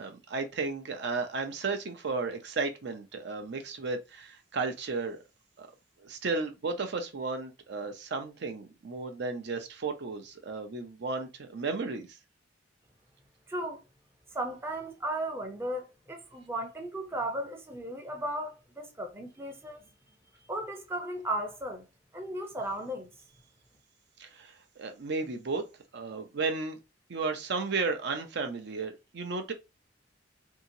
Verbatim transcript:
Um, I think uh, I'm searching for excitement uh, mixed with culture. Uh, Still, both of us want uh, something more than just photos. Uh, we want memories. True, sometimes I wonder if wanting to travel is really about discovering places or discovering ourselves and new surroundings. Uh, maybe both. Uh, when you are somewhere unfamiliar, you notice